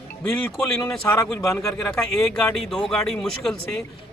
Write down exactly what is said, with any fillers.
बिल्कुल इन्होंने सारा कुछ बंद करके रखा है। एक गाड़ी दो गाड़ी मुश्किल से